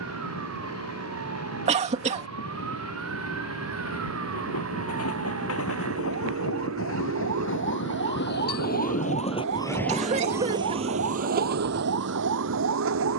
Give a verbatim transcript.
(no speech)